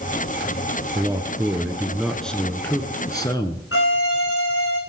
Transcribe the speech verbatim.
Lord Howe did not so took the song.